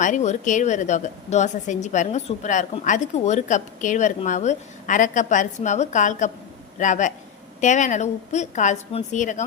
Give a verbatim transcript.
மாதிரி ஒரு கேழ்வரகு தோ தோசை செஞ்சு பாருங்கள், சூப்பராக இருக்கும். அதுக்கு ஒரு கப் கேழ்வரகு மாவு, அரை கப் அரிசி மாவு, கால் கப் ரவை, தேவையான அளவு உப்பு, கால் ஸ்பூன் சீரகம்,